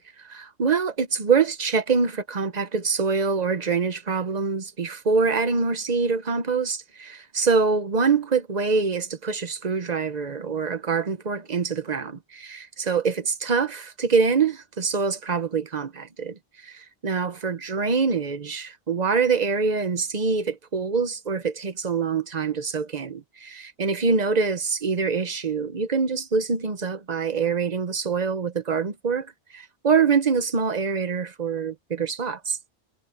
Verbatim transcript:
Well, it's worth checking for compacted soil or drainage problems before adding more seed or compost. So, one quick way is to push a screwdriver or a garden fork into the ground. So, if it's tough to get in, the soil's probably compacted. Now, for drainage, water the area and see if it pools or if it takes a long time to soak in. And if you notice either issue, you can just loosen things up by aerating the soil with a garden fork or renting a small aerator for bigger spots.